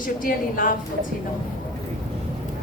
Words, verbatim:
should dearly love Latino.